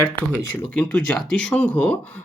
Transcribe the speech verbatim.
ব্যর্থ হয়েছিল, কিন্তু জাতিসংঘ